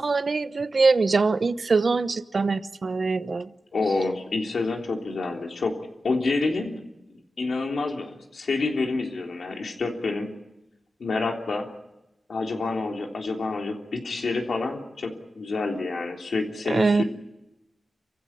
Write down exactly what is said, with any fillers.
Efsaneydi diyemeyeceğim ama ilk sezon cidden efsaneydi. O ilk sezon çok güzeldi. Çok. O gerilim inanılmaz bir seri bölüm izliyordum yani üç dört bölüm merakla. Acaba ne olacak? Acaba ne olacak? Bitişleri falan çok güzeldi yani. Sürekli seni Ee, sür